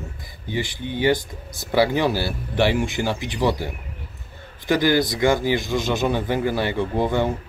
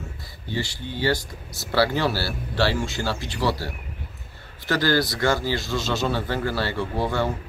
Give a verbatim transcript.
Jeśli jest spragniony, daj mu się napić wody. Wtedy zgarniesz rozżarzone węgle na jego głowę